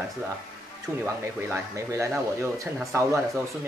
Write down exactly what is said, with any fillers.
是啊，处女王没回来，没回来，那我就趁他骚乱的时候顺便。